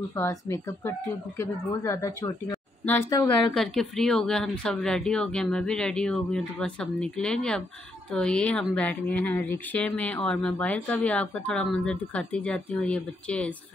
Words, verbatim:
Fast makeup करती हूँ क्योंकि अभी बहुत ज़्यादा छोटी हूँ। नाश्ता वगैरह करके फ्री हो गए, हम सब रेडी हो गए, मैं भी रेडी हो गई हूँ, तो बस हम निकलेंगे अब। तो ये हम बैठ गए हैं रिक्शे में और मैं बाहर का भी आपको थोड़ा मंजर दिखाती जाती हूँ। ये बच्चे